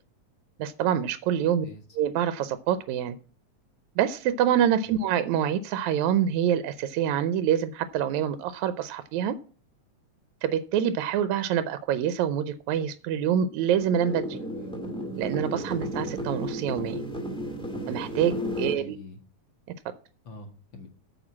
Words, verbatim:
بس طبعًا مش كل يوم كويس. يعني باعرف أضبّطه يعني. بس طبعًا أنا في مواع مواعيد صحيان هي الأساسية عندي، لازم حتى لو نايمة متأخّر باصحى فيها، فبالتالي باحاول بقى عشان أبقى كويسة ومودي كويس طول اليوم، لازم أنام بدري، لإن أنا باصحى من الساعة ستة ونص يوميًا، فمحتاج آآ أنتِ اتفضل. آه، كمّلي.